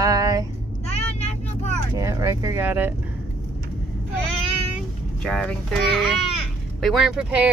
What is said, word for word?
Bye. Zion National Park. Yeah, Riker got it. And driving through. We weren't prepared.